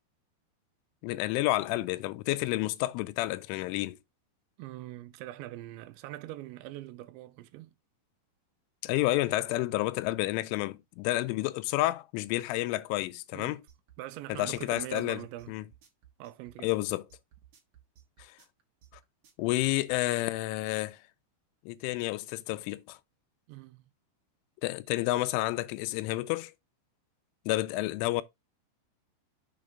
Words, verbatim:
بنقلله على القلب، انت بتقفل المستقبل بتاع الادرينالين. امم كده احنا بن بس احنا كده بنقلل الضربات مش كده؟ ايوه ايوه، انت عايز تقلل ضربات القلب لانك لما ده القلب بيدق بسرعه مش بيلحق يملى كويس، امم تمام. بحيث ان احنا فانت عشان نضخ كده عايز الكمية اصغر من تقلل. الدم. مم. اه فهمت ايوه كده. بالظبط. و آه... ايه تاني يا استاذ توفيق؟ مم. تا- تاني دواء مثلا عندك الاس انهبيتور، ده بتقل... دواء